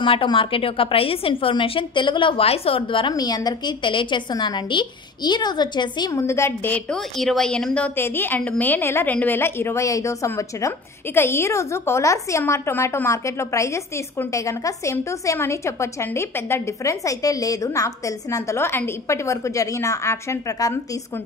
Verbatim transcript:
Tomato market యొక్క prices information తెలుగులో voice over ద్వారా మీ అందరికీ తెలియజేస్తున్నానండి. ఈ రోజు వచ్చేసి ముందుగా డేటు ఇరవై ఎనిమిదవ తేదీ అండ్ మే నెల రెండు వేల ఇరవై ఐదో సంవత్సరం. ఇక ఈ రోజు కోలార్ సిఎంఆర్ టొమాటో మార్కెట్లో ప్రైజెస్ తీసుకుంటే కనుక సేమ్ టు సేమ్ అని చెప్పొచ్చండి. పెద్ద డిఫరెన్స్ అయితే లేదు నాకు తెలిసినంతలో. అండ్ ఇప్పటి వరకు జరిగిన యాక్షన్ ప్రకారం తీసుకుంటే